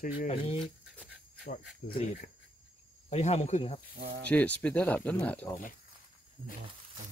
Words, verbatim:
อันนี้สี่อันนี้ห้าโมงครึ่งครับ Shit, speed that up, doesn't it?